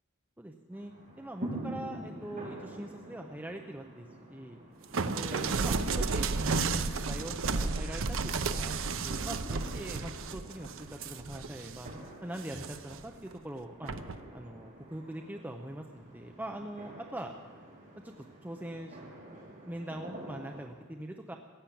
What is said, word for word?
そうですね。で、まあ、元から、えっと、一応新卒では入られてるわけですし、えー、まあ、基礎で採用とか入られたっていうことがあって、まあ、基礎的な通達でも話されれば、まあ、なんで辞めちゃったのかっていうところを、まあ、あの克服できるとは思いますので、まあ、あのあとは、ちょっと挑戦、面談を、まあ、何回も受けてみるとか、